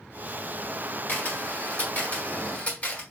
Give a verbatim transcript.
(no speech)